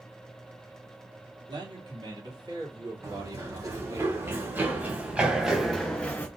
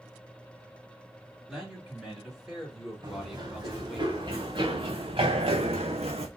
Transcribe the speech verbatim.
Lanyard commanded a fair view of Roddy across the way.